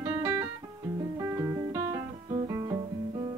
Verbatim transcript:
(no speech)